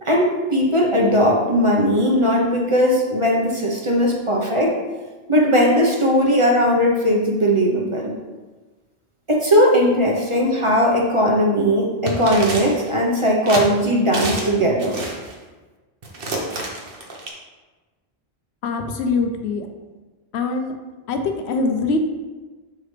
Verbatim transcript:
And people adopt money not because when the system is perfect, but when the story around it feels believable. It's so interesting how economy, economics, and psychology dance together. Absolutely. And I think every